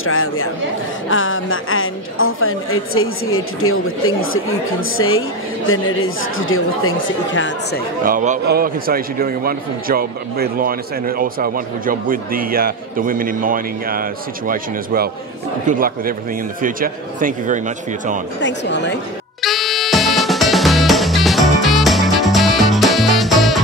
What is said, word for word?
Australia, um, and often it's easier to deal with things that you can see than it is to deal with things that you can't see. Oh, well, all I can say is you're doing a wonderful job with Lynas and also a wonderful job with the uh, the women in mining uh, situation as well. Good luck with everything in the future. Thank you very much for your time. Thanks, Wally.